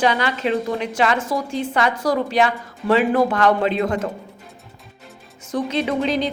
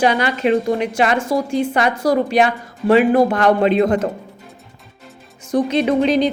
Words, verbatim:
ચાના ખેડૂતોને ચારસો થી સાતસો રૂપિયા મણનો ભાવ મળ્યો હતો. સૂકી ડુંગળીની